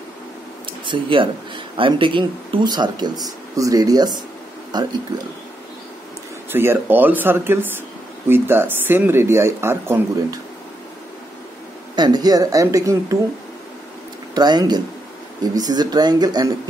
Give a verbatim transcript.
So here I am taking two circles whose radius are equal. So here all circles with the same radii are congruent. And here I am taking two triangle. A B C is a triangle and